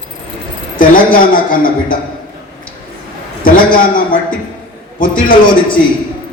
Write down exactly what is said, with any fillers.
తెలంగాణ కన్న బిడ్డ, తెలంగాణ మట్టి పొత్తిళ్లలో నుంచి